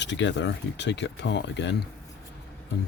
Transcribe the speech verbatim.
together, you take it apart again and